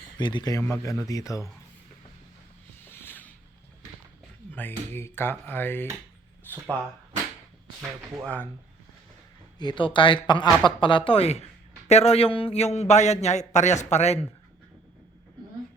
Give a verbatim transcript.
Pwede kayong mag ano dito. May ka ay sopa, may upuan. Ito kahit pang-apat pala to eh. Pero yung yung bayad niya parehas pa rin.